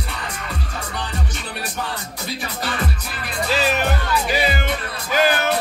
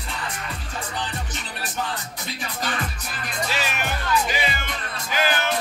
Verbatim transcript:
Yeah, yeah, yeah.